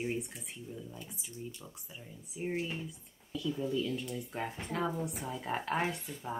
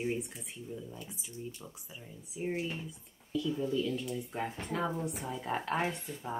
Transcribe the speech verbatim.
series because he really likes to read books that are in series. He really enjoys graphic novels, so I got I Survived.